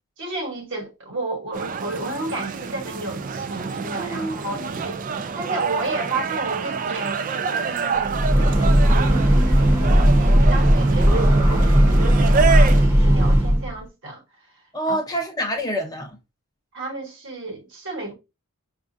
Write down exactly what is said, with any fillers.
就是你怎我我我我很感谢这份友情的，然后就是，但是我也发现我自己也是就是像是节目聊天这样子的。哦，他是哪里人呢？他们是圣美